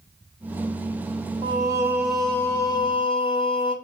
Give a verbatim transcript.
(no speech)